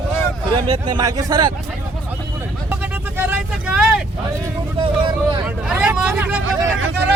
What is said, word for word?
प्रेम येत नाही मागे सरक. करायचं काय?